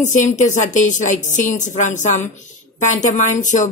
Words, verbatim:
Seemed to Satish like scenes from some pantomime show